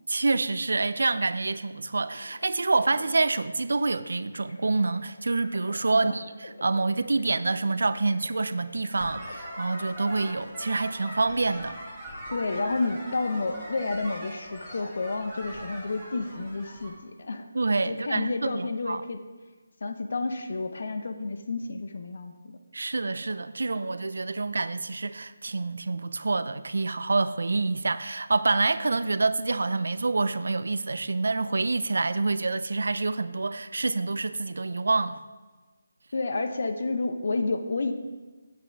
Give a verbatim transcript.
确实是，哎，这样感觉也挺不错的。哎，其实我发现现在手机都会有这种功能，就是比如说你呃某一个地点的什么照片，你去过什么地方，然后就都会有，其实还挺方便的。对，然后你到某未来的某个时刻回望这个时候，你就会记起那些细节，就对，就看这些感觉特别照片，就会可以好。想起当时我拍张照片的心情是什么样子的。是的，是的，这种我就觉得这种感觉其实挺挺不错的，可以好好的回忆一下啊。本来可能觉得自己好像没做过什么有意思的事情，但是回忆起来就会觉得其实还是有很多事情都是自己都遗忘了。对，而且就是如我有我以